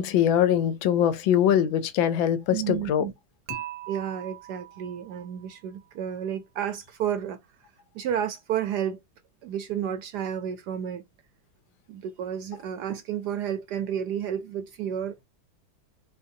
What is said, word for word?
fear into a fuel which can help us to grow. Yeah, exactly. And we should uh, like ask for we should ask for help. We should not shy away from it because uh, asking for help can really help with fear.